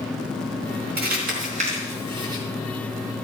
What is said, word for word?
(no speech)